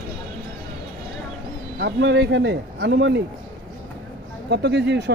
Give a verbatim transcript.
আপনার এখানে আনুমানিক কত কেজি